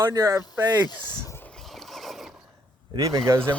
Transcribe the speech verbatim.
on your face. It even goes in